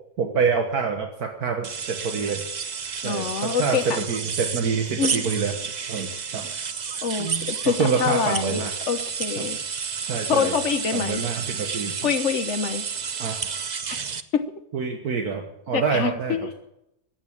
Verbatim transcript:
ผมไปเอาผ้าครับซักผ้าเสร็จพอดีเลยซักผ้าเสร็จพอดีเสร็จนาทีสิบนาทีพอดีเลยครับโอ้คือซักผ้าไวโอเคโทรโทรไปอีกได้ไหมสิบนาทีคุยคุยอีกได้ไหมคุยคุยกับอ๋อได้ครับได้ครับ